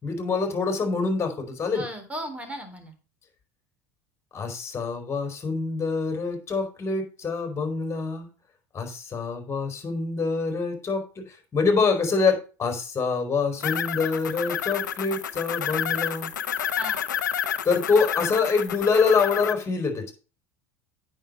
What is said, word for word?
मी तुम्हाला थोडंसं म्हणून दाखवतो, चालेल? हं, हो, म्हणा ना, म्हणा. असावा सुंदर चॉकलेटचा बंगला, असावा सुंदर चॉकलेट म्हणजे बघा कसं त्यात असावा सुंदर चॉकलेटचा बंगला. हां. तर तो असा एक डुलाला लावणारा फील आहे त्याच्यात.